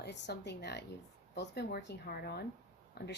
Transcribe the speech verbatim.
It's something that you've both been working hard on, understanding